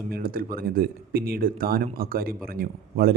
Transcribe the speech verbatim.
സമ്മേളനത്തിൽ പറഞ്ഞത്. പിന്നീട് താനും അക്കാര്യം പറഞ്ഞു. വളരെ